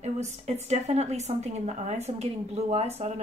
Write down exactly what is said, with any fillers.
It was, it's definitely something in the eyes. I'm getting blue eyes, so I don't know